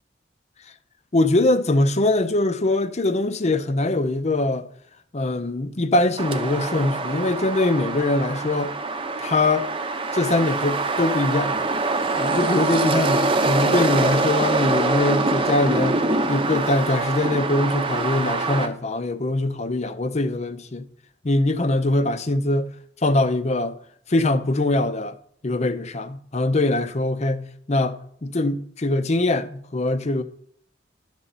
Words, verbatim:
我觉得怎么说呢？就是说这个东西很难有一个嗯一般性的一个顺序，因为针对于每个人来说，他这三点都都不一样啊。就比如说，就像你，可能对你来说，你有没有就家里面，你不短短时间内不用去考虑买车买房，也不用去考虑养活自己的问题，你你可能就会把薪资放到一个非常不重要的一个位置上。然后对你来说，OK，那这这个经验和这个。